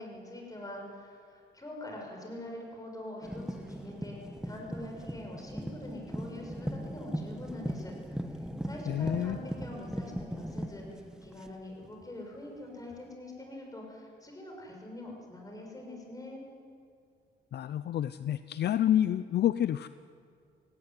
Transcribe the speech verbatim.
については、今日から始められる行動を一つ決めて、担当や期限をシンプルに共有するだけでも十分なんです。最初から完え璧を目指してはせず、気軽に動ける雰囲気を大切にしてみると、次の改善にもつながりやすいですね。ー、なるほどですね。気軽に動ける